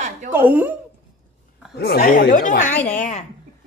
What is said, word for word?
Cụ. Đây là dưới thứ hai nè.